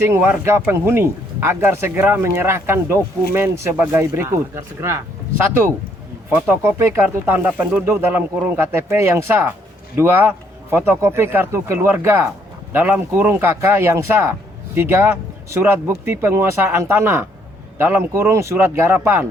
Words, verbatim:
warga penghuni agar segera menyerahkan dokumen sebagai berikut. Nah, agar segera. Satu, fotokopi kartu tanda penduduk dalam kurung K T P yang sah. Dua, fotokopi kartu keluarga dalam kurung K K yang sah. Tiga, surat bukti penguasaan tanah dalam kurung surat garapan.